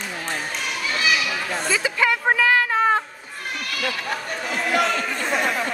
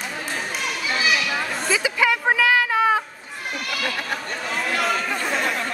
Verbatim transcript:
Get the pen for Nana!